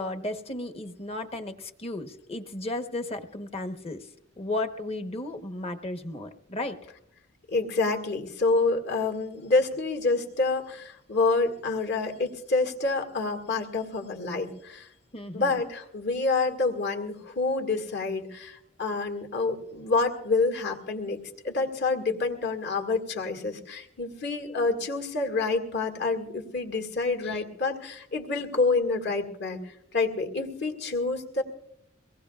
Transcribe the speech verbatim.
Uh, destiny is not an excuse, it's just the circumstances. What we do matters more, right? Exactly. So, um, destiny is just a word, or uh, it's just a, uh part of our life. But we are the one who decide on uh, what will happen next. That's all depend on our choices. If we uh, choose the right path, or if we decide right path, it will go in the right way. Right way. If we choose the